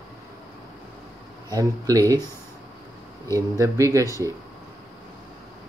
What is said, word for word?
and place in the bigger shape.